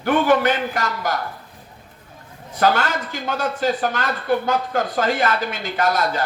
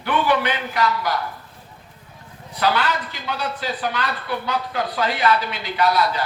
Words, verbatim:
दूगो मेन काम बा। समाज की मदद से समाज को मत कर सही आदमी निकाला जाए।